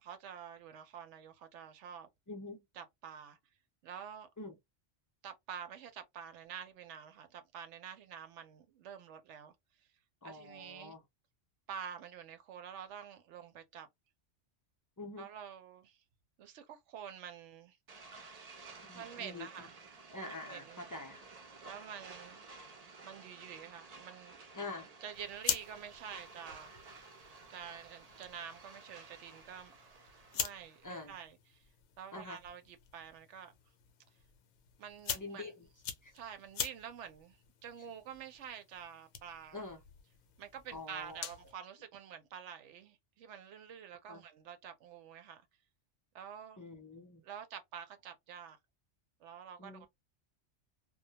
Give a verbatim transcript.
เขาจะอยู่นครนายก เขาจะชอบอือฮึ จับปลา แล้วอืม จับปลาไม่ใช่จับปลาในหน้าที่เป็นน้ำนะคะ จับปลาในหน้าที่น้ำมันเริ่มลดแล้ว แลอ๋้วทีนี้อ ปลามันอยู่ในโคลน แล้วเราต้องลงไปจับ อือฮแลึ ้วเรารู้สึกว่าโคลนมัน มันเหมไม็่นน่ะคดีจ่ะ ัง อเหม็า น ๆ ๆ เข้าใจ แล้วมัน มันหยืย ๆ อะค่ะ มันอา จะ jelly ก็ไม่ใช่ จะ จะ จะ จะน้ำก็ไม่เชิง จะดินก็ไม่ อไม่า ใช่ แล้วอะฮเวลาะ เราหยิบไปมันก็ มันดเหมือนิ น ๆ ใช่ มันดิ้นแล้วเหมือนจะงูก็ไม่ใช่ จะปลา เออ มันก็เป็อ๋อ นปลา แต่ว่าความรู้สึกมันเหมือนปลาไหลที่มันลื่น ๆ แล้วก็เหมือนเราจับงูเงี้ยค่ะ แล้ว อืม แล้วจับปลาก็จับยาก แล้วเราอืก็โดน ม